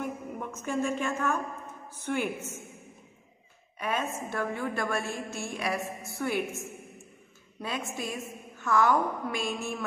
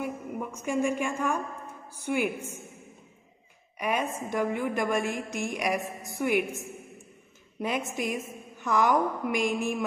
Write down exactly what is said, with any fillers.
Box के अंदर क्या था, sweets, S W double E T S, sweets. Next is how many